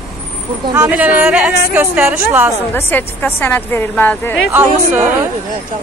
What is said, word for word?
Hamilələrə əks göstəriş lazımdır, sertifikat sənəd verilməlidir. Almışsınız.